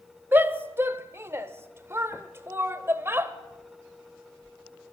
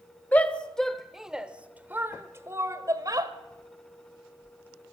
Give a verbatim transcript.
Mister Penis, turn toward the mountain.